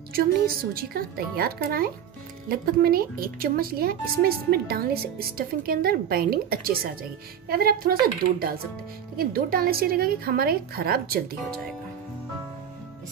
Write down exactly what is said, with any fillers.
जो हमने सूजी का तैयार करा है, लगभग मैंने एक चम्मच लिया है। इसमें इसमें डालने से स्टफिंग के अंदर बाइंडिंग अच्छे से आ जाएगी, या फिर आप थोड़ा सा दूध डाल सकते हैं, लेकिन दूध डालने से रहेगा कि हमारा ये खराब जल्दी हो जाएगा।